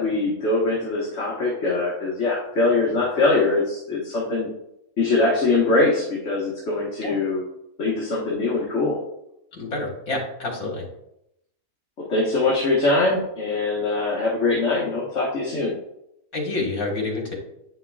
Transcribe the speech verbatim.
we dove into this topic, because uh, yeah, failure is not failure. It's it's something you should actually embrace because it's going to lead to something new and cool. Better. Yeah, absolutely. Well, thanks so much for your time, and uh, have a great night, and hope to talk to you soon. Thank you. You have a good evening too.